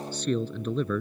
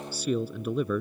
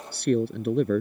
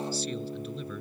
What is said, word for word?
sealed and delivered